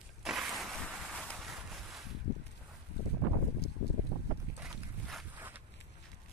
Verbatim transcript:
(no speech)